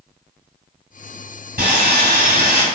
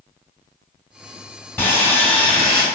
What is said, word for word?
(no speech)